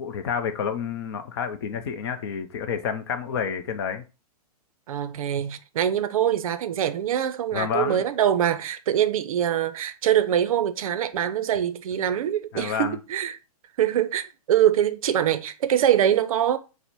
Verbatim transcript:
Bộ thể thao về cầu lông nó cũng khá là uy tín cho chị nhá, thì chị có thể xem các mẫu giày trên đấy. OK. Này, nhưng mà thôi giá thành rẻ thôi nhá, không Vâng, là tôi mới vâng. bắt đầu mà tự nhiên bị, ờ, chơi được mấy hôm thì chán lại bán đôi giày thì phí lắm. À, vâng. Ừ, thế chị bảo này, thế cái giày đấy nó có